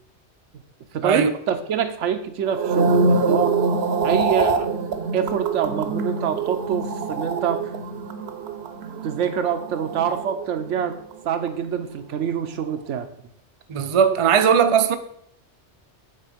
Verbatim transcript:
في طريقة أيوه. تفكيرك في حاجات كتيرة في الشغل، اللي هو أي effort أو مجهود أنت هتحطه في إن أنت تذاكر أكتر وتعرف أكتر، دي هتساعدك جدا في الكارير والشغل بتاعك. بالظبط، انا عايز اقول لك اصلا